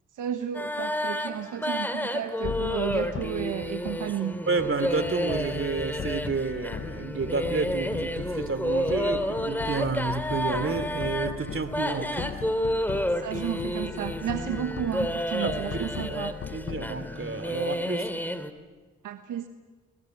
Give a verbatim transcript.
Ça joue parce qu'il entretient un contact pour gâteau et, et compagnie. Ouais, ben le gâteau, moi je vais essayer de, de d'appeler tout, tout, tout de suite avant de manger. Et puis ben, je peux y aller et je te tiens au courant. Ça joue, on fait comme ça. Merci beaucoup hein, pour ton interaction sympa. Plaisir, donc euh, à plus. À plus.